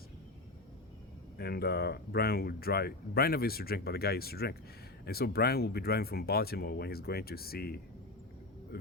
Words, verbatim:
and uh, Brian would drive. Brian never used to drink, but the guy used to drink. And so Brian will be driving from Baltimore when he's going to see